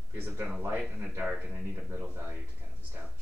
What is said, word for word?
because I've done a light and a dark, and I need a middle value to kind of establish